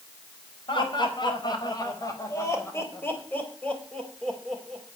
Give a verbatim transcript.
(no speech)